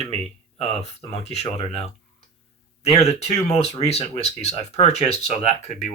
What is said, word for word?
me of the Monkey Shoulder now. They're the two most recent whiskeys I've purchased, so that could be